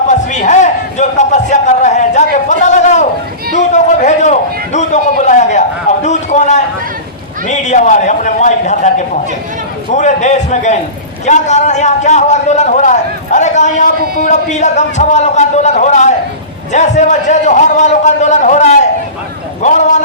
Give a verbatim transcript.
तपस्वी है जो तपस्या कर रहे हैं, जाके पता लगाओ, दूतों को भेजो। दूतों को बुलाया गया। अब दूत कौन है? मीडिया वाले अपने माइक ढक ढक के पहुंचे, पूरे देश में गए। क्या कारण, यहाँ क्या हो आंदोलन हो रहा है? अरे कहा यहाँ पूरा पीला गमछा वालों का आंदोलन हो रहा है, जैसे वह जय जोहार वालों का आंदोलन हो रहा है, गौड़